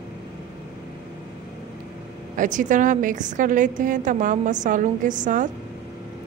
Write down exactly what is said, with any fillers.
अच्छी तरह मिक्स कर लेते हैं तमाम मसालों के साथ।